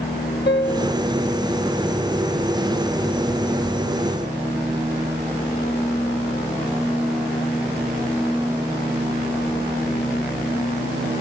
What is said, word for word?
(no speech)